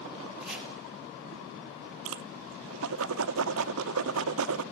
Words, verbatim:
(no speech)